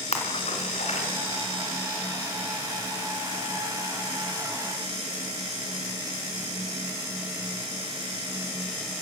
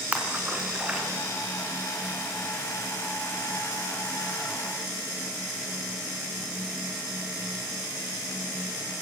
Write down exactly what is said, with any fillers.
(no speech)